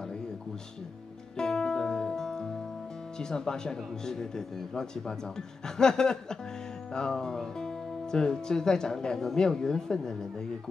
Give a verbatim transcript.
打了一个故事，对，那个七上八下的故事，对对对对，乱七八糟。然后这这在讲两个没有缘分的人的一个故事。